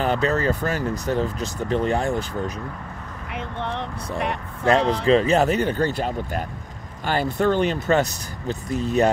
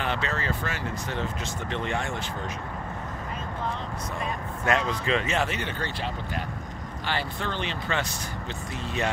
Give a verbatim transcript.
Uh, Bury a Friend instead of just the Billie Eilish version. I love so that song. That was good. Yeah, they did a great job with that. I am thoroughly impressed with the... Uh,